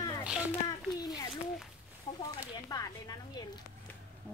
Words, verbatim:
ต้นว่าพี่เนี่ยลูกพอๆกับเหรียญบาทเลยนะน้องเย็น